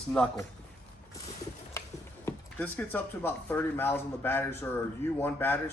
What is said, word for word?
Knuckle. This gets up to about thirty miles on the batteries, or U one batteries.